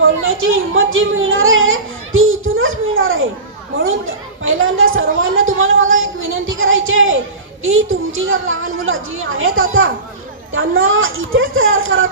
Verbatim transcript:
बोलण्याची हिंमत जी मिळणार आहे ती इथूनच मिळणार आहे। म्हणून पहिल्यांदा सर्वांना तुम्हाला मला एक विनंती करायची आहे की तुमची जर लहान मुलं जी आहेत आता त्यांना इथेच तयार करा।